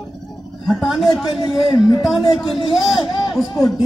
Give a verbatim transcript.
हटाने के लिए, मिटाने के लिए उसको